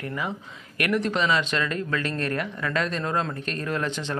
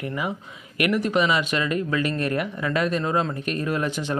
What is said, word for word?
அப்படின்னா எண்ணூற்றி பதினாறு சதுரடி பில்டிங் ஏரியா ரெண்டாயிரத்தி ஐநூறுரூவா மணிக்கு இருபது லட்சம் செலவு